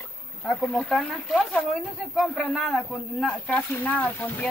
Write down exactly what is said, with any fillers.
A como están las cosas, hoy no se compra nada, con na, casi nada con diez.